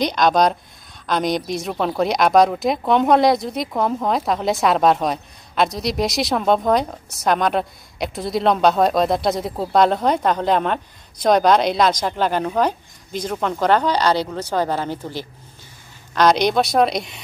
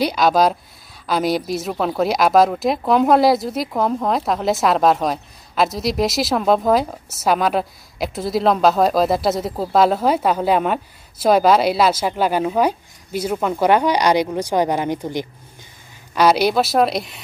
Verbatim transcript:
আবার আমি বীজ রোপণ করি, আবার উঠে কম হলে যদি কম হয় তাহলে চারবার হয়, আর যদি বেশি সম্ভব হয় আমার একটু যদি লম্বা হয় ওয়েদারটা যদি খুব ভালো হয় তাহলে আমার ছয়বার এই লাল শাক লাগানো হয়, বীজ রোপণ করা হয় আর এগুলো ছয়বার আমি তুলি। আর এই বছর